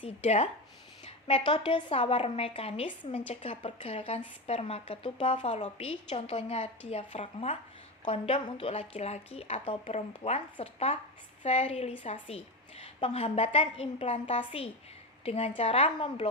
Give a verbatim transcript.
Sida, metode sawar mekanis mencegah pergerakan sperma ke tuba falopi, contohnya diafragma, kondom untuk laki-laki atau perempuan, serta sterilisasi. Penghambatan implantasi dengan cara memblokir